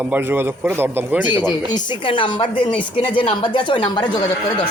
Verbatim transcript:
Number যোগাযোগ করে দরদাম করে নিতে পারবেন। জি জি স্ক্রিনে নাম্বার দেন, স্ক্রিনে যে নাম্বার দেওয়া আছে ওই নাম্বারে যোগাযোগ করে